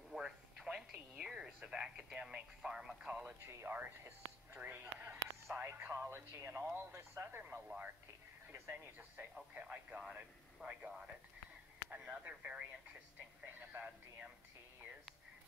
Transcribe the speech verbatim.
worth twenty years of academic pharmacology, art history, psychology, and all this other malarkey. Because then you just say, okay, I got it, I got it. Another very interesting thing about D M T is